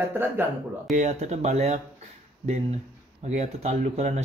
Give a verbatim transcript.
ඇත්තටත් ගන්න පුළුවන්. මගේ අතට බලයක් දෙන්න. මගේ අත තල්ලු කරන